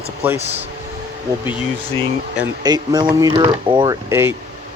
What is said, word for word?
to place. We'll be using an eight millimeter or a